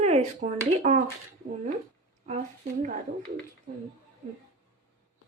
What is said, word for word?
వేసుకోండి, half spoon half spoon కాదు full spoon.